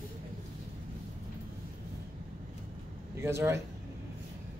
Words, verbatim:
You guys all right?